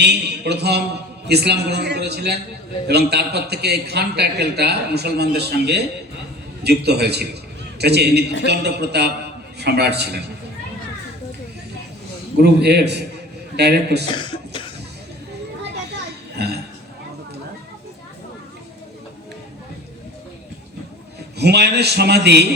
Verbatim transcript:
তিনি প্রথম ইসলাম গ্রহণ করেছিলেন এবং তারপর থেকে এই খান টাইটেলটা মুসলমানদের সঙ্গে যুক্ত হয়েছিল। ঠিক আছে, ইনি দুর্দণ্ড প্রতাপ সম্রাট ছিলেন। Group F direct question. হ্যাঁ, হুমায়ুনের সমাধি